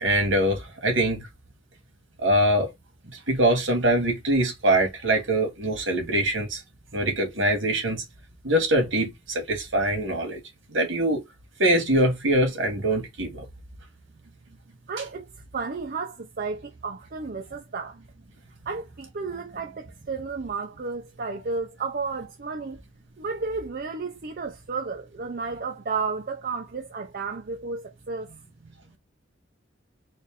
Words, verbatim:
And uh, I think uh, it's because sometimes victory is quiet, like uh, no celebrations, no recognitions, just a deep, satisfying knowledge that you faced your fears and don't give up. And it's funny how society often misses that. And people look at the external markers, titles, awards, money, but they rarely see the struggle, the night of doubt, the countless attempts before success.